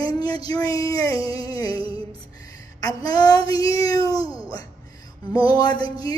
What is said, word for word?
In your dreams, I love you more than you.